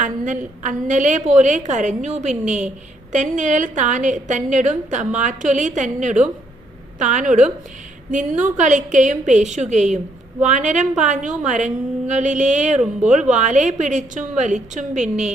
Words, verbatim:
അന്നൽ അന്നലെ പോലെ കരഞ്ഞു പിന്നെ. തെന്നിഴൽ താൻ തന്നെടും മാറ്റൊലി തന്നെടും താനൊടും നിന്നു കളിക്കയും പേശുകയും. വാനരം പാഞ്ഞു മരങ്ങളിലേറുമ്പോൾ വാലെ പിടിച്ചും വലിച്ചും പിന്നെ.